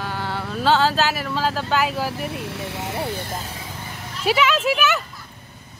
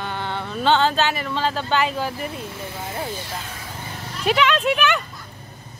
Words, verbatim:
नजानेर मलाई त बाई गरिदिएर हिँड्ने भएर यो त छिटो छिटो